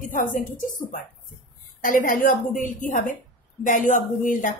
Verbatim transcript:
Three thousand হচ্ছে super profit. তাহলে value of goodwill কি হবে? ভ্যালু অফ গুডউইল দেখো